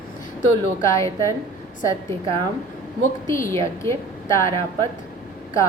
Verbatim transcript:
तो लोकायतन, सत्यकाम, मुक्ति यज्ञ, तारापथ,